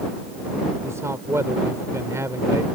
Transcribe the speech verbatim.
this half weather we've been having lately.